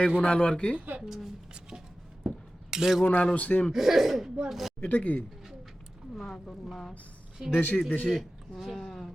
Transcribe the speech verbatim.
বেগুন আলু আর কি বেগুন আলু সিম এটা কি মাগুর মাছ দেশি দেশি